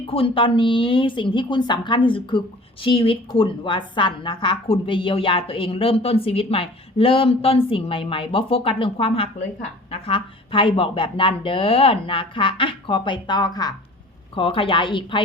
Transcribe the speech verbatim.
คุณตอนนี้สิ่งที่คุณสำคัญที่สุดคือชีวิตคุณว่าสั้นนะคะคุณไปเยียวยาตัวเองเริ่มต้นชีวิตใหม่เริ่มต้นสิ่งใหม่ๆบ่โฟกัสเรื่องความหักเลยค่ะนะคะไพ่บอกแบบนั้นเดินนะคะอ่ะขอไปต่อค่ะขอขยายอีกไพ่